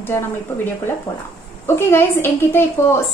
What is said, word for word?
நம்ம இப்போ வீடியோக்குள்ள போலாம். ஓகே गाइस, என்கிட்ட இப்போ